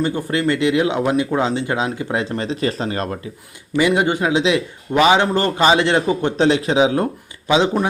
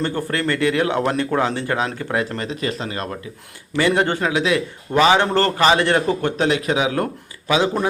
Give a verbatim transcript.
మీకు free material అవన్నీ కూడా అందించడానికి ప్రయత్నం అయితే చేస్తాను. కాబట్టి మెయిన్గా చూసినట్లయితే వారంలో కాలేజీలకు కొత్త లెక్చరర్లు పదకొండు